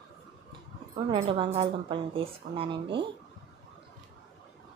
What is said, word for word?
ఇప్పుడు రెండు బంగాళదుంపలను తీసుకున్నానండి.